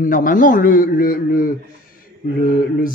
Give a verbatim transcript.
Normalement, le, le, le, le, le